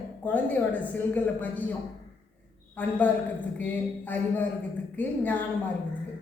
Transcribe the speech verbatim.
குழந்தையோட செல்களில் பதியும். அன்பாக இருக்கிறதுக்கு, அறிவாக இருக்கிறதுக்கு, ஞானமாக இருக்கிறதுக்கு.